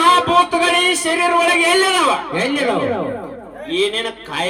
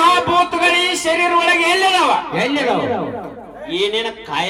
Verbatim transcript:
ಭೂತಗಳಿ ಶರೀರ ಒಳಗೆ ಎಲ್ಲಿದಾವ ಎಲ್ಲಿದಾವ ಏನೇನ ಕಾಯ